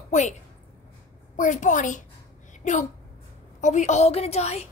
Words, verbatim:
Wait, where's Bonnie? No, are we all gonna die?